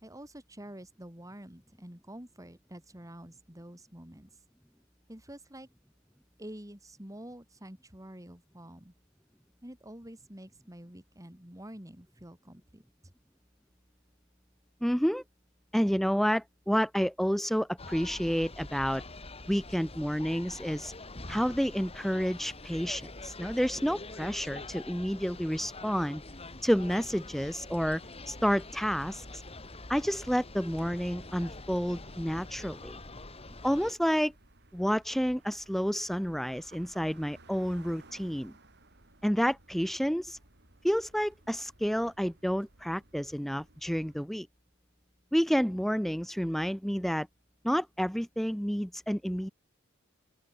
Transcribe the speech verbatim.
I also cherish the warmth and comfort that surrounds those moments. It feels like a small sanctuary of calm, and it always makes my weekend morning feel complete. Mm-hmm. And you know what? What I also appreciate about weekend mornings is how they encourage patience. Now, there's no pressure to immediately respond to messages or start tasks. I just let the morning unfold naturally, almost like watching a slow sunrise inside my own routine. And that patience feels like a skill I don't practice enough during the week. Weekend mornings remind me that not everything needs an immediate.